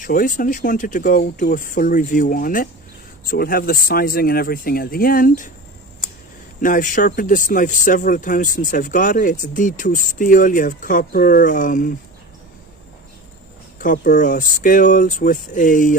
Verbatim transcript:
choice. I just wanted to go do a full review on it. So we'll have the sizing and everything at the end. Now I've sharpened this knife several times since I've got it. It's D two steel. You have copper um, copper uh, scales with a